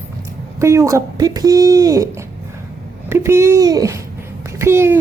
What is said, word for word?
ไปอยู่กับพี่พี่พี่พี่พี่พี่